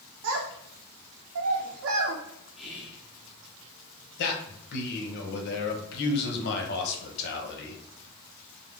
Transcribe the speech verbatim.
That being over there abuses my hospitality.